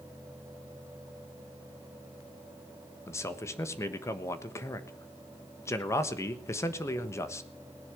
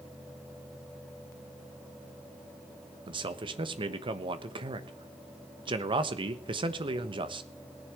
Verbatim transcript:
Unselfishness may become want of character. Generosity essentially unjust.